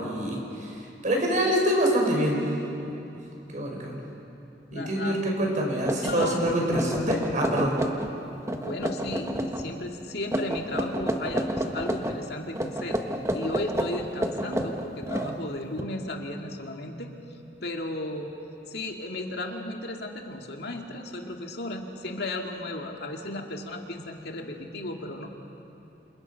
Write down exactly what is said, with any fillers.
Pero en general estoy bastante bien. Qué bueno, qué bueno. ¿Y tú, New York, cuéntame? ¿Has estado haciendo algo interesante? Ah, perdón. Bueno, sí. Siempre, siempre en mi trabajo hay algo interesante que hacer. Y hoy estoy descansando porque trabajo de lunes a viernes solamente. Pero sí, mi trabajo es muy interesante como soy maestra, soy profesora. Siempre hay algo nuevo. A veces las personas piensan que es repetitivo, pero no.